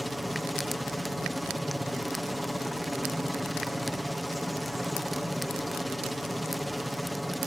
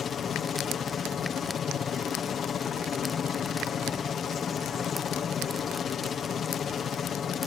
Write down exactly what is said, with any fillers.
(no speech)